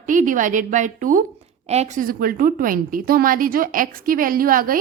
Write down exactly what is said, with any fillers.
Divided by two x is equal to twenty. तो हमारी जो x की वैल्यू आ गई